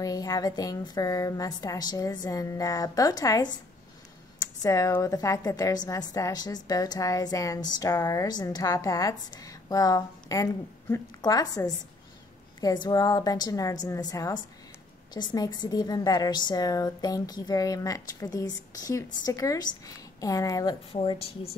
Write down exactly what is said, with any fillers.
We have a thing for mustaches and uh, bow ties. So the fact that there's mustaches, bow ties, and stars and top hats, well, and glasses, because we're all a bunch of nerds in this house, just makes it even better. So thank you very much for these cute stickers, and I look forward to using